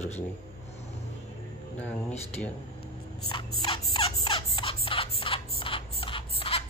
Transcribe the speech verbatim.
terus ini nangis dia.